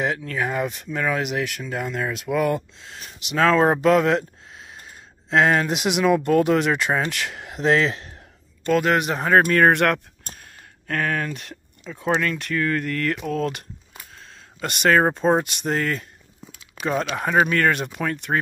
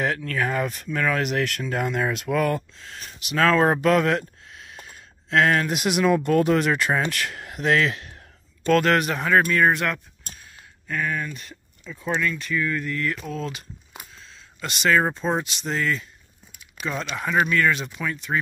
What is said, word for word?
and you have mineralization down there as well. So now we're above it, and this is an old bulldozer trench. They bulldozed one hundred meters up, and according to the old assay reports, they got one hundred meters of point three